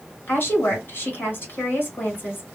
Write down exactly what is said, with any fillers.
As she worked, she cast curious glances